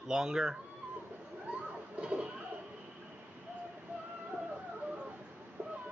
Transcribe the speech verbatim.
longer.